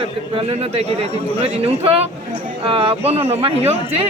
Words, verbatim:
Kalau nanti kita itu, nanti nunggu, bono nama hiu, je